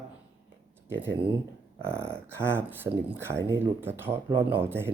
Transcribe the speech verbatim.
สังเกตเห็นคราบสนิมไขนี่หลุดกระเทาะร่อนออกจะเห็น